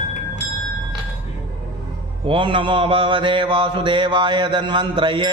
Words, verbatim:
ओम नमो भगवते वासुदेवाय धन्वंतरये।